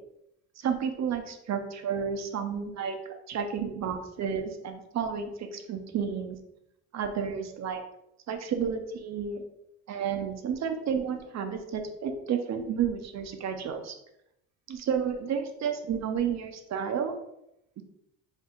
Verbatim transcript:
Some people like structure, some like checking boxes and following fixed routines. Others like flexibility, and sometimes they want habits that fit different moods or schedules. So there's this knowing your style.